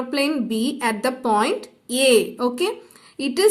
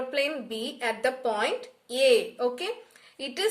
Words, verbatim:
plane B at the point A. Okay, it is